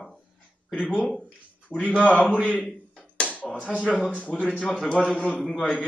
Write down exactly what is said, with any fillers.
그리고 우리가 아무리 어, 사실을 보도를 했지만 결과적으로 누군가에게